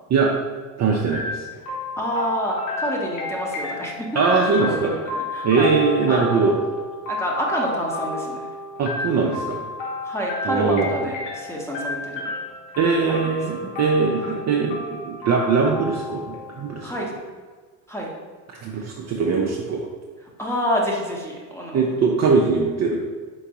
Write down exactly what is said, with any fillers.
いや、試してないです。ああ、カルディで売ってますよとかああ、そうなんですか。はい。ええ、なるほど。なんか赤の炭酸ですね。あ、そうなんですか。はい、パルマとかで生産されてるえあれです。ええええラ、ランブルスコランブルスはい。コはい。ランブルスコちょっとメモしとこああ、ぜひぜひ。あう。えの、っと、カルディに売ってる。